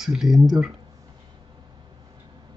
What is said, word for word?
Zylinder.